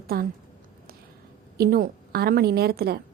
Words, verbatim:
தான். இன்னும் அரை மணி நேரத்தில்